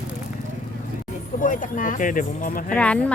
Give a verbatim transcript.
กระบวยตักน้ำโอเคเดี๋ยวผมเอามาให้ร้าน